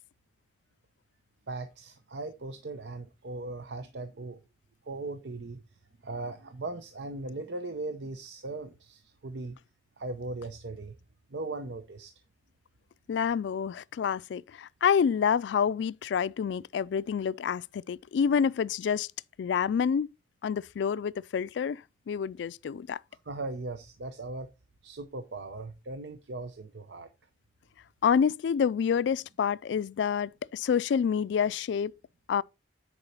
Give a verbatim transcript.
Facts. I posted an o- hashtag o- OOTD uh, once and literally wear this uh, hoodie I wore yesterday. No one noticed. Lambo, classic. I love how we try to make everything look aesthetic, even if it's just ramen on the floor with a filter, we would just do that. Yes, that's our superpower, turning chaos into art. Honestly, the weirdest part is that social media shape